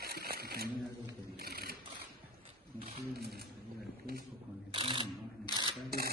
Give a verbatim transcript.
Primera dos de diciembre. No pueden desarrollar el curso con el ánimo necesario.